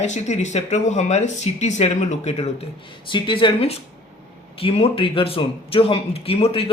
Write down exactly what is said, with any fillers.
ICT receptor वो हमारे सीटीजेड में लोकेटेड होते हैं। सीटीजेड मीन्स कीमो ट्रिगर जोन, जो हम कीमो ट्रिगर